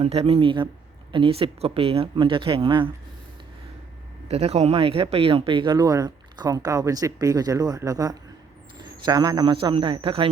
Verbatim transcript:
มันแทบไม่มีครับอันนี้สิบกว่าปีครับมันจะแข็งมากแต่ถ้าของใหม่แค่ปีสองปีก็รั่วของเก่าเป็นสิบปีก็จะรั่วแล้วก็สามารถนำมาซ่อมได้ถ้าใคร